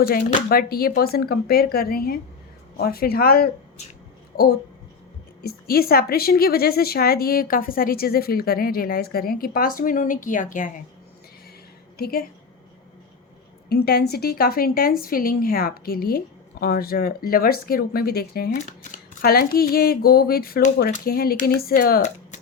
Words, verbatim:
हो जाएंगे, बट ये पर्सन कंपेयर कर रहे हैं और फिलहाल ओ ये सेपरेशन की वजह से शायद ये काफ़ी सारी चीज़ें फील कर रहे हैं, रियलाइज़ कर रहे हैं कि पास्ट में इन्होंने किया क्या है। ठीक है, इंटेंसिटी, काफ़ी इंटेंस फीलिंग है आपके लिए और लवर्स के रूप में भी देख रहे हैं। हालांकि ये गो विद फ्लो हो रखे हैं, लेकिन इस